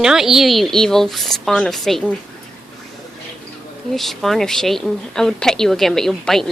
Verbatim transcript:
Not you, you evil spawn of Satan. You spawn of Satan. I would pet you again, but you'll bite me.